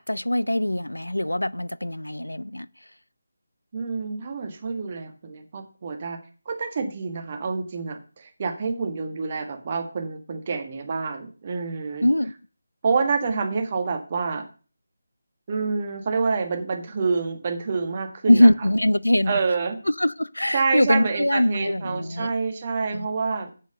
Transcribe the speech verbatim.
จะช่วยได้ดีอะไหม หรือว่าแบบมันจะเป็นยังไง อะไรแบบเนี้ย? อืม ถ้าเผื่อช่วยดูแลคนในครอบครัวได้ ก็น่าจะดีนะคะ เอาจริง ๆ อะ อยากให้หุ่นยนต์ดูแลแบบว่าคน คนแก่ในบ้าน อืม อืม เพราะว่าน่าจะทำให้เขาแบบว่า อืม เขาเรียกว่าอะไร บัน บันเทิง บันเทิงมากขึ้นน่ะค่ะ เอนเทอร์เทน เออ ใชอยู่เ่ ๆ เหมือน เอนเทอร์เทน เป็นเพื่อน อะไรน เขา ใช่ ๆ เพราะว่า